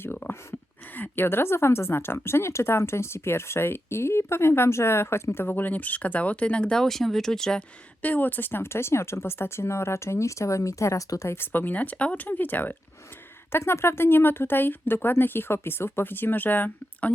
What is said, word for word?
I od razu Wam zaznaczam, że nie czytałam części pierwszej i powiem Wam, że choć mi to w ogóle nie przeszkadzało, to jednak dało się wyczuć, że było coś tam wcześniej, o czym postacie no raczej nie chciały mi teraz tutaj wspominać, a o czym wiedziały. Tak naprawdę nie ma tutaj dokładnych ich opisów, bo widzimy, że oni